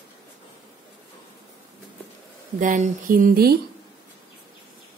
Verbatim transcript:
then Hindi,